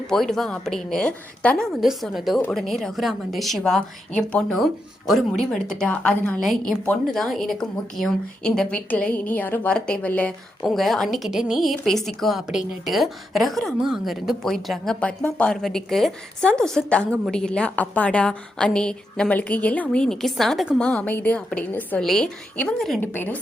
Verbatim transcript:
போயிடுவான் அப்படின்னு தனா வந்து சொன்னதோ உடனே ரகுராம் வந்து சிவா என் பொண்ணு ஒரு முடிவு எடுத்துட்டா, அதனால என் பொண்ணு தான் எனக்கு முக்கியம், இந்த வீட்டில் இனி யாரும் வர தேவையில்லை, உங்கள் அன்னிக்கிட்ட நீயே பேசிக்கோ அப்படின்னுட்டு ரகுராமும் அங்கேருந்து போயிடுறாங்க. பத்மா பார்வதிக்கு சந்தோஷம் தாங்க முடியல. அப்பாடா அண்ணி நம்மளுக்கு எல்லாமே இன்னைக்கு சாதகமாக அமையுது அப்படின்னு சொல்லி இவங்க ரெண்டு பேரும்